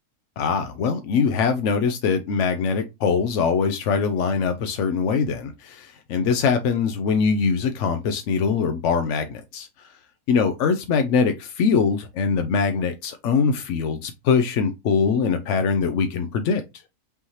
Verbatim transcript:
Ah, well, you have noticed that magnetic poles always try to line up a certain way then. And this happens when you use a compass needle or bar magnets. You know, Earth's magnetic field and the magnet's own fields push and pull in a pattern that we can predict.